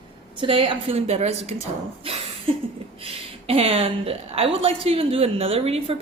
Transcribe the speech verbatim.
Today I'm feeling better, as you can tell. And I would like to even do another reading for